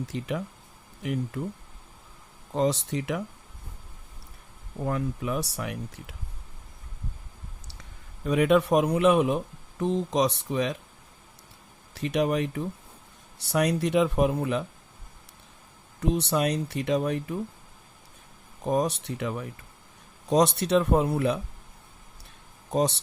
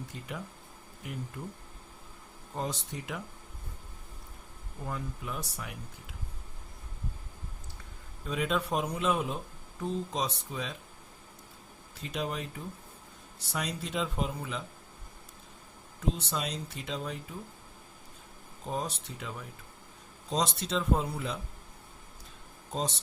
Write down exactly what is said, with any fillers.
theta into cos theta one plus sin theta. এবার এটার formula হলো two cos square theta by two, sin theta formula two sin theta by two cos theta by two. cos theta formula cos